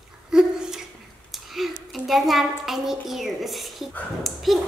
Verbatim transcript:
It doesn't have any ears. He, pink